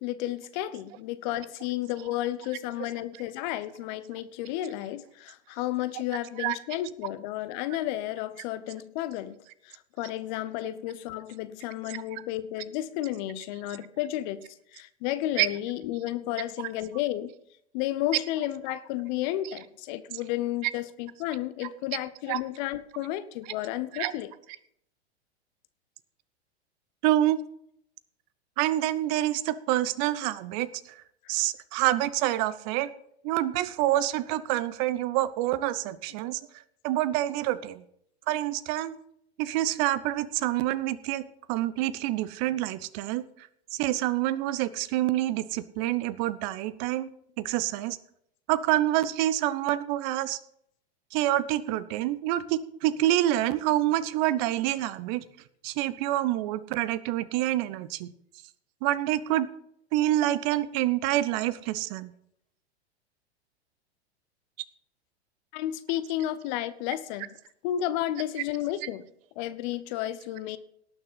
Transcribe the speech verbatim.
little scary because seeing the world through someone else's eyes might make you realize how much you have been sheltered or unaware of certain struggles. For example, if you talked with someone who faces discrimination or prejudice regularly, even for a single day, the emotional impact could be intense. It wouldn't just be fun, it could actually be transformative or unsettling. True. And then there is the personal habits, s- habit side of it. You would be forced to confront your own assumptions about daily routine. For instance, if you swapped with someone with a completely different lifestyle, say someone who's extremely disciplined about diet and exercise, or conversely, someone who has chaotic routine, you'd qui- quickly learn how much your daily habits shape your mood, productivity, and energy. One day could feel like an entire life lesson. And speaking of life lessons, think about decision making. Every choice you make